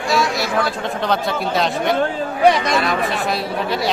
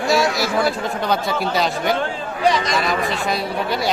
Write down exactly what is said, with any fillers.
এই ধরনের ছোট ছোট বাচ্চা কিনতে আসবেন, তারা অবশ্যই সচেতন থাকেন।